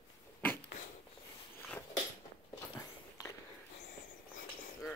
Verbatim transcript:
(no speech)